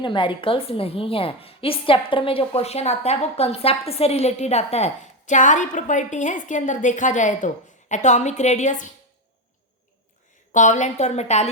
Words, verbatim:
Numericals नहीं है। इस चैप्टर में जो क्वेश्चन आता है वो कंसेप्ट से रिलेटेड आता है। चार ही प्रॉपर्टी है इसके अंदर देखा जाए तो, एटॉमिक रेडियस, कोवलेंट और मेटालिक